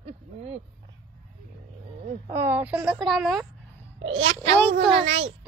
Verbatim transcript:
ও সুন্দর করে আনো, একটা হলো নাই।